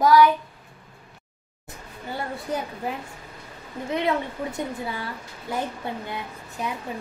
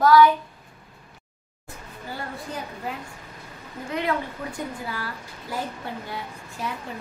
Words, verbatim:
பாய். நல்லா ருசியாக இருக்குது ஃப்ரெண்ட்ஸ். இந்த வீடியோ உங்களுக்கு பிடிச்சிருந்துச்சுன்னா லைக் பண்ணுங்கள், ஷேர் பண்ணுங்கள்.